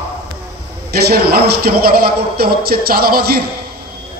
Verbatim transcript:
দেশের মানুষকে মোকাবেলা করতে হচ্ছে চাঁদাবাজির